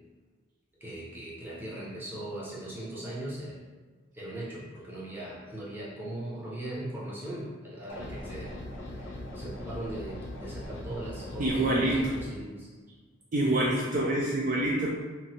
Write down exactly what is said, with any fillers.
que, que, que la Tierra empezó hace doscientos años era, era un hecho, porque no había, no había cómo, no había información a la, a la que acceder. Se ocuparon de, de sacar todas las, todos los documentos Igualito, posibles. igualito es, igualito.